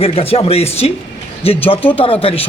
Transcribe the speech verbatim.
এর কাছে আমরা এসেছি যে যত তাড়াতাড়ি